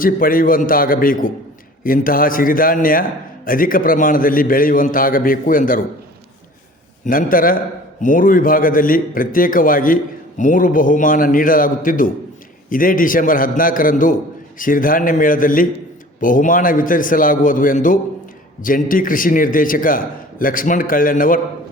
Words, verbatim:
ರುಚಿ ಪಡೆಯುವಂತಾಗಬೇಕು. ಇಂತಹ ಸಿರಿಧಾನ್ಯ ಅಧಿಕ ಪ್ರಮಾಣದಲ್ಲಿ ಬೆಳೆಯುವಂತಾಗಬೇಕು ಎಂದರು. ನಂತರ ಮೂರು ವಿಭಾಗದಲ್ಲಿ ಪ್ರತ್ಯೇಕವಾಗಿ ಮೂರು ಬಹುಮಾನ ನೀಡಲಾಗುತ್ತಿದ್ದು, ಇದೇ ಡಿಸೆಂಬರ್ ಹದಿನಾಲ್ಕರಂದು ಸಿರಿಧಾನ್ಯ ಮೇಳದಲ್ಲಿ ಬಹುಮಾನ ವಿತರಿಸಲಾಗುವುದು ಎಂದು ಜಂಟಿ ಕೃಷಿ ನಿರ್ದೇಶಕ ಲಕ್ಷ್ಮಣ್ ಕಳ್ಳೆಣ್ಣವರ್